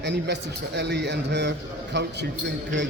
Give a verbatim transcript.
Any message for Ellie and her coach? You think uh,